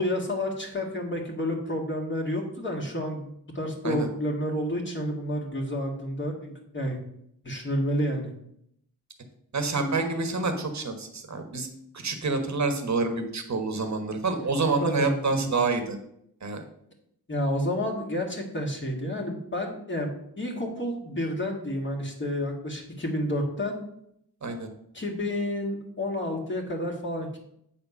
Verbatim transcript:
yasalar çıkarken belki böyle problemler yoktu da hani şu an bu tarz Aynen. problemler olduğu için hani bunlar göz ardında yani düşünülmeli yani. Ya Şampen gibi insanlar çok şanssız. Yani biz küçükken hatırlarsın doların bir buçuk olduğu zamanları falan. O zamanlar Tabii. hayat dansı daha iyiydi. Yani Ya o zaman gerçekten şeydi yani ben yani ilkokul birden diyeyim hani işte yaklaşık iki bin dörtten aynen. iki bin on altıya kadar falan